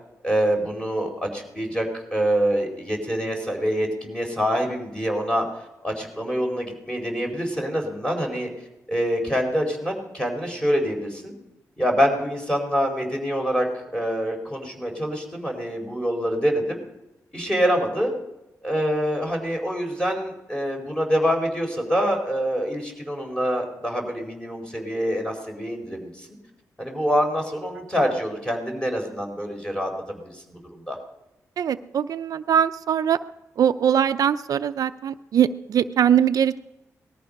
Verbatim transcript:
eee, bunu açıklayacak, eee, yeteneğe sa ve yetkinliğe sahibim diye ona açıklama yoluna gitmeyi deneyebilirsen en azından, hani, eee, kendi açından kendine şöyle diyebilirsin: "Ya, ben bu insanla medeni olarak, eee, konuşmaya çalıştım, hani, bu yolları denedim, işe yaramadı. Eee, hani, o yüzden, eee, buna devam ediyorsa da, eee, ilişkini onunla daha böyle minimum seviyeye, en az seviyeye indirebilirsin. Hani, bu o andan sonra onun tercihi olur. Kendini de en azından böylece rahatlatabilirsin bu durumda." Evet, o günden sonra, o olaydan sonra zaten ye ge kendimi geri